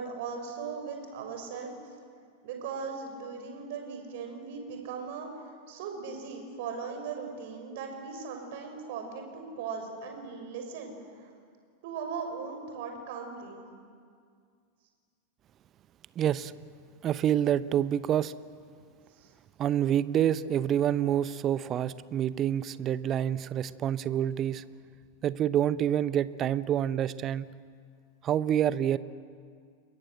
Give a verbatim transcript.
also with ourselves, because during the weekend we become uh, so busy following a routine that we sometimes forget to pause and listen to our own thought calmly. Yes, I feel that too because on weekdays everyone moves so fast, meetings, deadlines, responsibilities, that we don't even get time to understand how we are really.